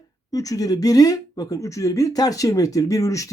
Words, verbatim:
üç üzeri biri bakın üç üzeri biri ters çevirmektir. bir bölü üç